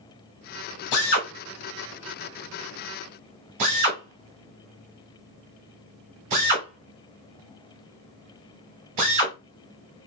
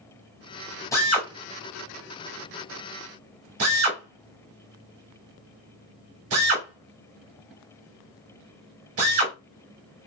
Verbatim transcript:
(no speech)